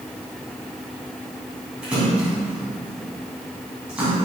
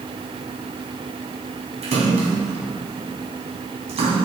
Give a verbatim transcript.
(no speech)